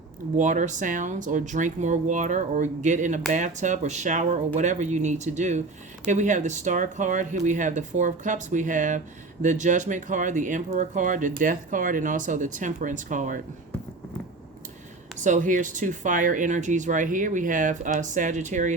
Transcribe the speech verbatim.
water sounds, or drink more water, or get in a bathtub or shower, or whatever you need to do. Here we have the Star card. Here we have the Four of Cups. We have the Judgment card, the Emperor card, the Death card, and also the Temperance card. So here's two fire energies right here. We have uh, Sagittarius